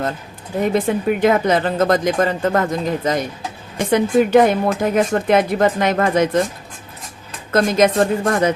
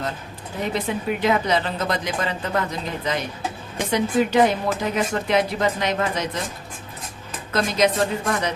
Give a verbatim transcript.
तर हे बेसन पीठ जे आपल्याला रंग बदलेपर्यंत भाजून घ्यायचं आहे. बेसन पीठ जे आहे मोठ्या गॅसवरती अजिबात नाही भाजायचं, कमी गॅसवरतीच भाजायचं.